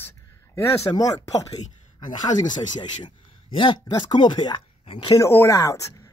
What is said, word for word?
Yeah, so Mike Poppy and the Housing Association, yeah, best come up here and clean it all out.